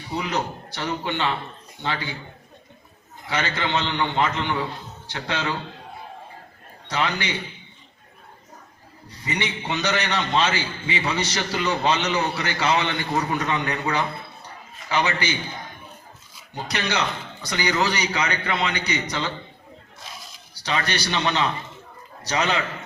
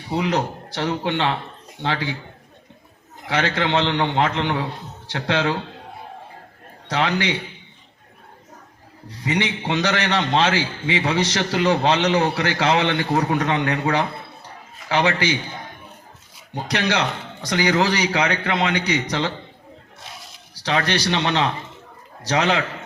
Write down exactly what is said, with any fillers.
స్కూల్లో చదువుకున్న నాటికి కార్యక్రమాలను మాటలను చెప్పారు. దాన్ని విని కొందరైనా మారి మీ భవిష్యత్తులో వాళ్ళలో ఒకరే కావాలని కోరుకుంటున్నాను నేను కూడా. కాబట్టి ముఖ్యంగా అసలు ఈరోజు ఈ కార్యక్రమానికి చల స్టార్ట్ చేసిన మన జాల